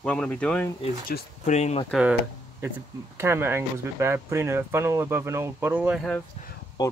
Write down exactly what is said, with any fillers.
What I'm going to be doing is just putting like a, it's a camera angle is a bit bad, putting a funnel above an old bottle I have, old